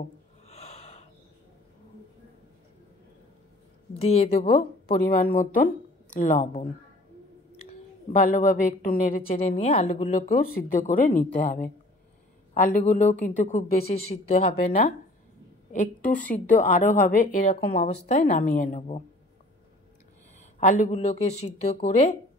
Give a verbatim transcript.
দিয়ে দেব পরিমাণ মতন লবণ। ভালোভাবে একটু নেড়ে চেড়ে নিয়ে আলুগুলোকেও সিদ্ধ করে নিতে হবে। আলুগুলোও কিন্তু খুব বেশি সিদ্ধ হবে না, একটু সিদ্ধ আরও হবে, এরকম অবস্থায় নামিয়ে নেব। আলুগুলোকে সিদ্ধ করে